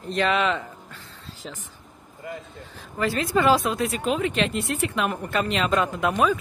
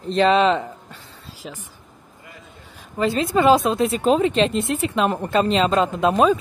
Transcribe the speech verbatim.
Я... Сейчас. Возьмите, пожалуйста, вот эти коврики, отнесите к нам, ко мне обратно домой.